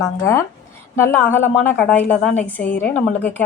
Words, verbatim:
நல்லா அகலமான கடாயில் தான் இன்றைக்கி செய்கிறேன். நம்மளுக்கு